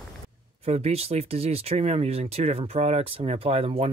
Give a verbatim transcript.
For the beech leaf disease treatment, I'm using two different products. I'm going to apply them one